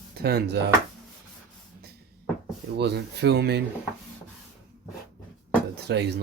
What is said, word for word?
Turns out it wasn't filming, so today's not